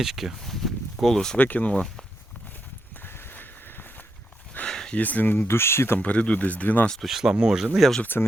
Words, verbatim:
Колос викинула. Якщо дощі там перейдуть десь дванадцятого числа, може. Ну я вже в це не